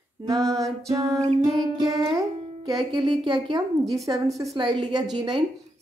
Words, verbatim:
ना जाने क्या क्या के लिए क्या किया, जी सेवन से स्लाइड लिया जी नाइन,